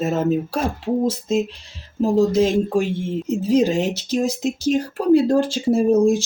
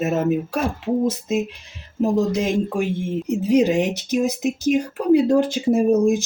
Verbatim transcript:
грамів капусти молоденької, і дві редьки ось таких, помідорчик невеличкий.